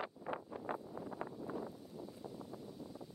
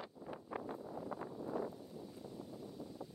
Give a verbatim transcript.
(no speech)